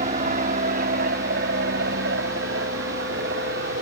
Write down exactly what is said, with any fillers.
(no speech)